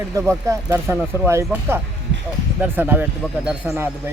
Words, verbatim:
ಹಿಡಿದ ಬೊಕ್ಕ ದರ್ಶನ ಶುರುವಾಯಿ ಬೊಕ್ಕ ದರ್ಶನ ಅವೆಟ್ಟು ಬೊಕ್ಕ ದರ್ಶನ ಆದ